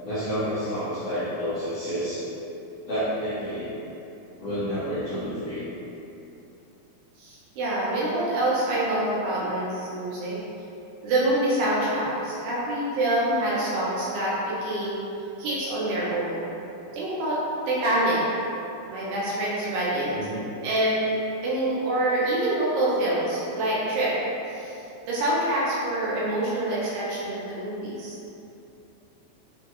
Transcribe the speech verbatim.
As long as outside laws exist, that technique will never truly fade. Yeah, you know what else I love about nineties music? The movie soundtracks. Every film had songs that became hits on their own. Think about Titanic, My Best Friend's Wedding, Hmm. and I mean, or even local films like Trip. The soundtracks were emotional extension of the movies.